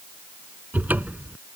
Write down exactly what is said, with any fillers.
(no speech)